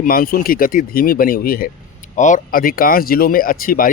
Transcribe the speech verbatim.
monsoon की गति धीमी बनी हुई है और अधिकांश जिलों में अच्छी बारिश